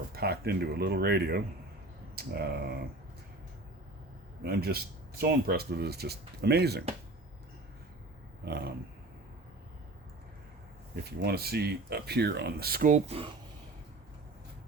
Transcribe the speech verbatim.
packed into a little radio. Uh, I'm just so impressed with it. It's just amazing. Um, if you want to see up here on the scope,